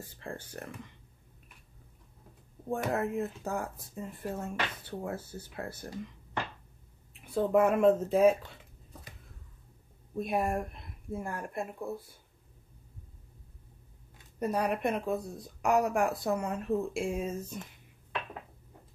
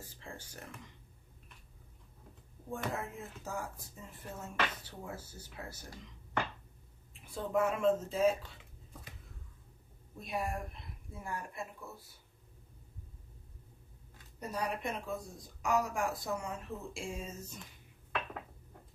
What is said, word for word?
this person. What are your thoughts and feelings towards this person? So bottom of the deck, we have the Nine of Pentacles. The Nine of Pentacles is all about someone who is